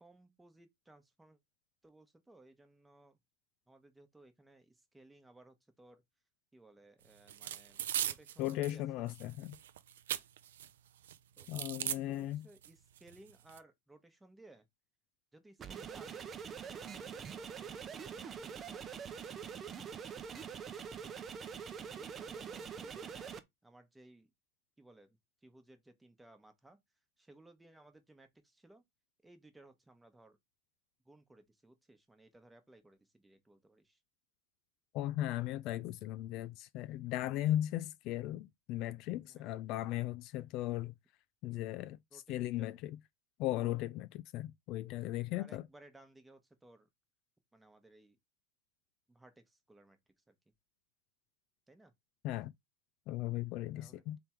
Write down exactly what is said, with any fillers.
Composite transform তো বলছে, তো এই জন্য আমাদের যেহেতু এখানে স্কেলিং আবার হচ্ছে তোর কি বলে মানে রোটেশনও আছে। হ্যাঁ তাহলে স্কেলিং আর রোটেশন দিয়ে যদি স্কেলিং আমার যেই কি বলে ত্রিভুজের যে তিনটা মাথা সেগুলো দিয়ে আমাদের যে ম্যাট্রিক্স ছিল এই দুইটার হচ্ছে আমরা ধর গুণ করে দিছি, বুঝছিস? মানে এটা ধর অ্যাপ্লাই করে দিছি ডাইরেক্ট বলতে পারিস। ও হ্যাঁ, আমিও তাই করছিলাম যে হচ্ছে ডানে হচ্ছে স্কেল ম্যাট্রিক্স আর বামে হচ্ছে তোর যে স্কেলিং ম্যাট্রিক্স ও রোটেট ম্যাট্রিক্স। হ্যাঁ ওইটা দেখে আর তো একবারে ডান দিকে হচ্ছে তোর মানে আমাদের এই ভার্টেক্স গুলার ম্যাট্রিক্স আর কি, তাই না? হ্যাঁ ওইভাবেই করে দিছি। তাহলে